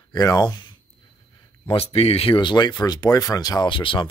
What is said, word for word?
You know, must be he was late for his boyfriend's house or something.